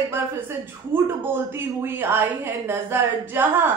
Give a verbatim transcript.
एक बार फिर से झूठ बोलती हुई आई है नजर, जहां